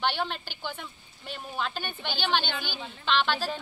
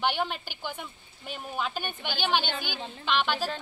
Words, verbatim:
biometric కోసం మేము attendance వెయ్యమనేసి పద్ధతి